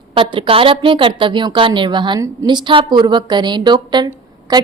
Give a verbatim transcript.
पत्रकार अपने कर्तव्यों का निर्वहन निष्ठापूर्वक करें। डॉक्टर